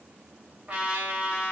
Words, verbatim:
(no speech)